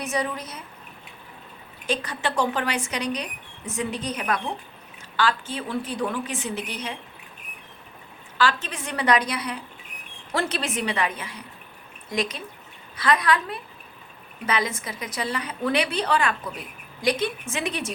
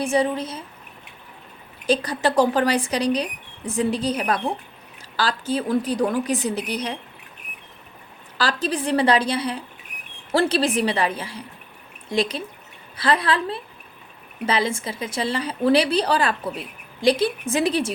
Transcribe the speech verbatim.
ज़रूरी है, एक हद तक कॉम्प्रोमाइज़ करेंगे। ज़िंदगी है बाबू, आपकी उनकी दोनों की ज़िंदगी है, आपकी भी जिम्मेदारियां हैं, उनकी भी जिम्मेदारियां हैं, लेकिन हर हाल में बैलेंस करके चलना है, उन्हें भी और आपको भी, लेकिन ज़िंदगी जी